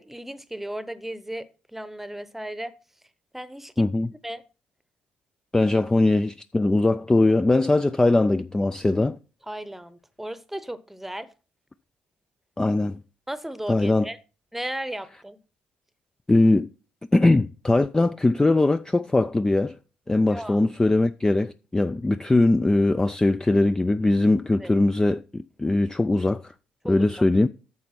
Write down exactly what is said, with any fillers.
İlginç geliyor orada gezi planları vesaire. Sen hiç Hı hı. gittin mi? Ben Japonya'ya hiç gitmedim. Uzak Doğu'ya. Ben sadece Tayland'a gittim Asya'da. Tayland. Orası da çok güzel. Aynen. Nasıldı o gezi? Tayland. Neler yaptın? Ee, Tayland kültürel olarak çok farklı bir yer. En başta Ya, onu söylemek gerek. Ya bütün e, Asya ülkeleri gibi bizim evet. kültürümüze e, çok uzak. Çok Öyle uzak. söyleyeyim.